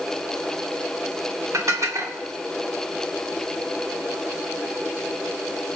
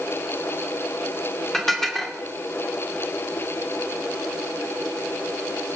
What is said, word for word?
(no speech)